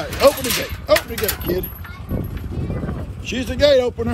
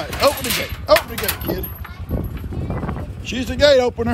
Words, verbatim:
Open the gate. Open the gate, kid. She's the gate opener.